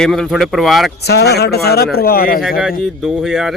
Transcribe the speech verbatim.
ਇਹ ਮਤਲਬ ਤੁਹਾਡੇ ਪਰਿਵਾਰਕ ਸਾਰਾ ਸਾਡਾ ਸਾਰਾ ਪਰਿਵਾਰ ਹੈ। ਇਹ ਹੈਗਾ ਜੀ ਦੋ ਹਜ਼ਾਰ